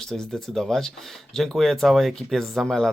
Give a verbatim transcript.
coś zdecydować. Dziękuję całej ekipie z Zamela